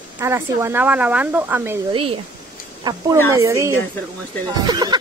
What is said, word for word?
A la ciguana va lavando a mediodía. A puro mediodía. Como este